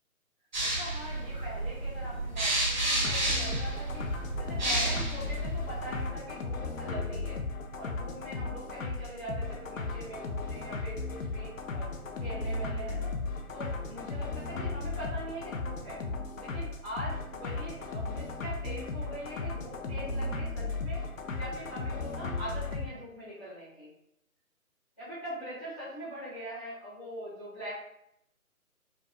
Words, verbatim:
अच्छा हाँ, ये पहले की अगर आपने बात की तो मुझे ऐसा लग रहा था कि जैसे पहले हम छोटे थे तो पता नहीं था कि धूप जलती है और धूप में हम लोग कहीं चले जाते थे बगीचे में घूमने या फिर कुछ भी अ, खेलने वेलने है ना, तो मुझे लगता था कि हमें पता नहीं है कि धूप है। लेकिन आज वही हमें क्या तेज हो गई है कि धूप तेज लग रही है सच में, या फिर हमें वो ना आदत नहीं है धूप में निकलने की, या फिर टेम्परेचर सच में बढ़ गया है, वो जो ब्लैक